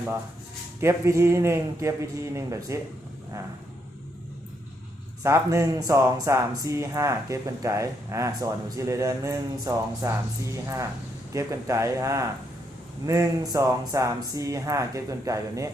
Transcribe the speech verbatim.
บ่เก็บวิธีหนึ่งเก็บวิธีหนึ่งแบบนี้อ่าซับหนึ่งสองสามสี่ห้าเก็บกันไกอ่าสอนหนูสิเลยเด้อหนึ่งสองสามสี่ห้าเก็บกันไกอ่าหนึ่งสองสามสี่ห้าเก็บกันไกแบบนี้